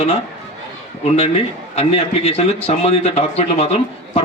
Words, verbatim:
ఉండండి. అన్ని అప్లికేషన్లకు సంబంధిత డాక్యుమెంట్లు మాత్రం